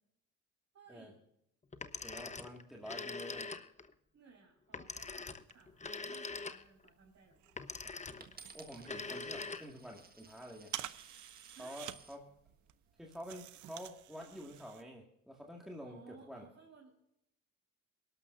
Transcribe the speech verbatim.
네. 제가 저한테 말하기는โอ้ผมเห็นคนที่แบบขึ้นทุกวันเป็นพระอะไรเงี้ยเขาเขาคือเขาเป็นเขาวัดอยู่บนเขาไงแล้วเขาต้องขึ้นลงเกือบทุกวัน